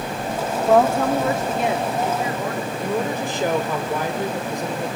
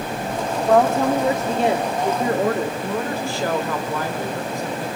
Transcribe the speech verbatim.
Well, tell me where to begin. Give your order. In order to show how widely represented